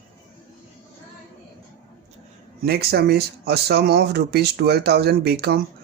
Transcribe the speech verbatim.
Next sum is a sum of rupees twelve thousand become